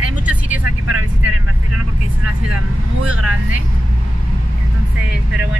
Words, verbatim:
Hay muchos sitios aquí para visitar en Barcelona porque es una ciudad muy grande, entonces, pero bueno.